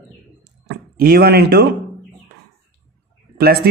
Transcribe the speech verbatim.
ఈ one into plus